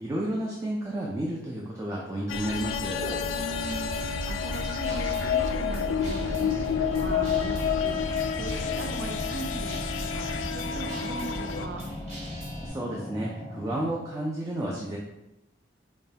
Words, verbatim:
いろいろな視点から見るということがポイントになります。新しいアイデアが生まれるとか、そうですね。不安を感じるのは自然。